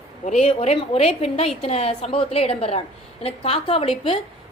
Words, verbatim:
ஒரே ஒரே ஒரே பெண் தான் இத்தனை சம்பவத்தில் இடம்பெறாங்க. எனக்கு காக்கா வலிப்பு